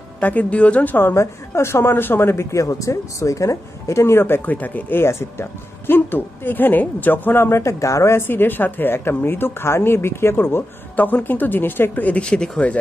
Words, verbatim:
তাকে দুই ওজন সময় সমানে সমানে বিক্রিয়া হচ্ছে, সো এখানে এটা নিরপেক্ষই থাকে এই অ্যাসিডটা। কিন্তু এখানে যখন আমরা একটা গাঢ় অ্যাসিডের সাথে একটা মৃদু ক্ষার নিয়ে বিক্রিয়া করব তখন কিন্তু জিনিসটা একটু এদিক সেদিক হয়ে যায়।